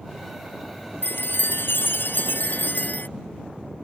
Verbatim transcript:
(no speech)